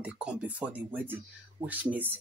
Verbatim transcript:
they come before the wedding, which means